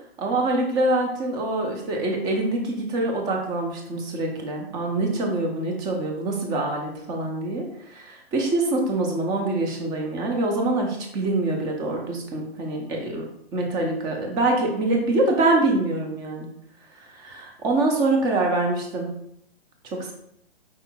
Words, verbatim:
Ama Haluk Levent'in o işte el- elindeki gitara odaklanmıştım sürekli. Aa, ne çalıyor bu, ne çalıyor bu, nasıl bir alet falan diye. Beşinci sınıftım o zaman, on bir yaşındayım yani ve o zamanlar hiç bilinmiyor bile doğru düzgün. Hani e, Metallica, belki millet biliyor da ben bilmiyorum yani. Ondan sonra karar vermiştim. Çok